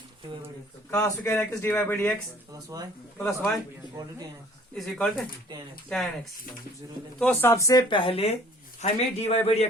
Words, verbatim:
cos square x divided by dx plus y plus y is equal to tan x। तो सबसे पहले हमें dy by dx